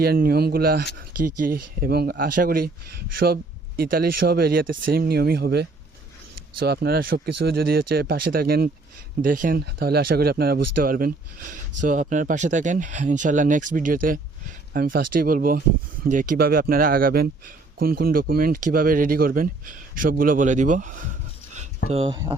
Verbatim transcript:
এর নিয়মগুলা কি কি, এবং আশা করি সব ইতালির সব এরিয়াতে সেম নিয়মই হবে। সো আপনারা সব কিছু যদি হচ্ছে পাশে থাকেন দেখেন তাহলে আশা করি আপনারা বুঝতে পারবেন। সো আপনারা পাশে থাকেন, ইনশাল্লাহ নেক্সট ভিডিওতে আমি ফার্স্টেই বলবো যে কিভাবে আপনারা আগাবেন, কোন কোন ডকুমেন্ট কিভাবে রেডি করবেন সবগুলো বলে দিব। তো